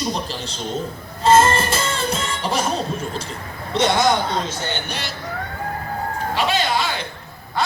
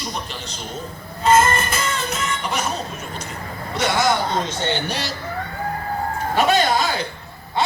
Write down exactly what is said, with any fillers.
밖에 안 했어. 아, 빨리 한번 보여줘. 어떻게? 어때? 하나, 둘, 셋, 넷. 아빠야.